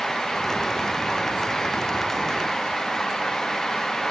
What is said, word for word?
(no speech)